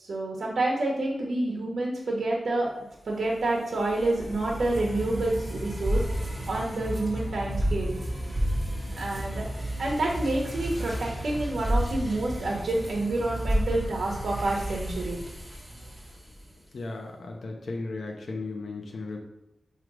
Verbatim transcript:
So sometimes I think we humans forget the forget that soil is not a renewable resource on the human time scale, and and that makes me protecting is one of the most urgent environmental tasks of our century. Yeah, uh, the chain reaction you mentioned